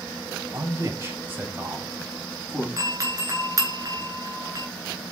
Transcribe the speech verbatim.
"On which," said Bob, "would